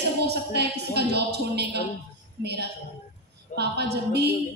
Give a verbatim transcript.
हो सकता है किसी का जॉब छोड़ने का। मेरा पापा जब भी